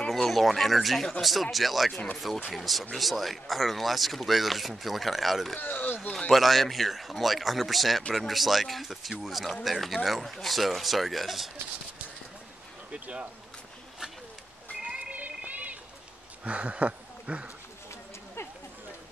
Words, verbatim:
I'm a little low on energy. I'm still jet lagged from the Philippines, so I'm just like, I don't know, the last couple days I've just been feeling kind of out of it. But I am here. I'm like one hundred percent, but I'm just like, the fuel is not there, you know? So, sorry guys. Good job.